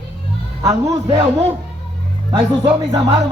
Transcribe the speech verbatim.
A luz veio ao mundo, mas os homens amaram